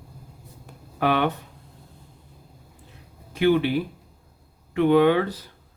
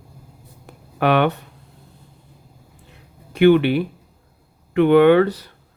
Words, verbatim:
of Q D towards